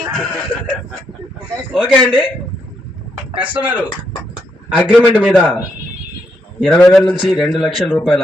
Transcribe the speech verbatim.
okay అండి, customer agreement మీద ఇరవై వేల నుంచి రెండు లక్షల రూపాయల